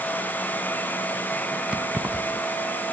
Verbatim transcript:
(no speech)